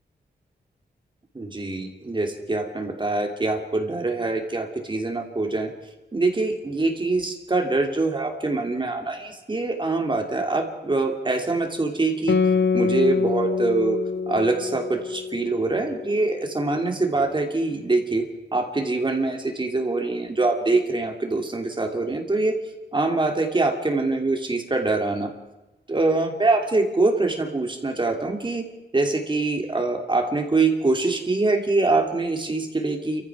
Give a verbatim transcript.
जी, जैसे कि आपने बताया कि आपको डर है कि आपकी चीज़ें ना खो जाएँ। देखिए, ये चीज़ का डर जो है आपके मन में आना इस ये आम बात है। आप अ, ऐसा मत सोचिए कि मुझे बहुत अलग-सा कुछ फ़ील हो रहा है। ये सामान्य-सी बात है कि देखिए, आपके जीवन में ऐसी चीज़ें हो रही हैं, जो आप देख रहे हैं, आपके दोस्तों के साथ हो रही हैं, तो ये आम बात है कि आपके मन में भी उस चीज़ का डर आना। तो मैं आपसे एक और प्रश्न पूछना चाहता हूँ कि जैसे कि अ, आपने कोई कोशिश की है कि आपने इस चीज़ के लिए कि